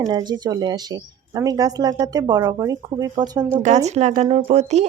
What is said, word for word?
Energy চলে আসে। আমি গাছ লাগাতে বরাবরই খুবই পছন্দ করি। গাছ লাগানোর প্রতি